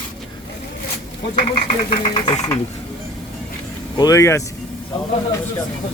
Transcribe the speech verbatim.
Hocam hoş geldiniz. Hoş bulduk. Kolay gelsin. Allah razı olsun.